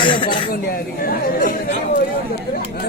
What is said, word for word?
பறக்க வேண்டிய